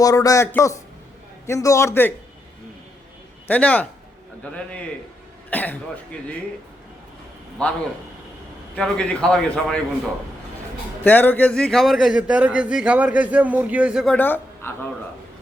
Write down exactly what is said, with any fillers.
বড়টা এক কিন্তু অর্ধেক, তাই না? ধরেন দশ কেজি বারো তেরো কেজি খাবার গেছে আমার এই পর্যন্ত। তেরো কেজি খাবার খাইছে, তেরো কেজি খাবার খাইছে। মুরগি হয়েছে কয়টা? আঠারোটা।